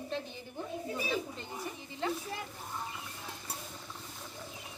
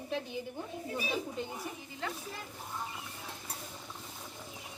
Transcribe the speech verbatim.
দিয়ে দেবো, ঝোলটা ফুটে গেছে, দিয়ে দিলাম।